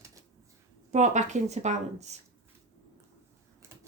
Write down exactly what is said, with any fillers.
brought back into balance.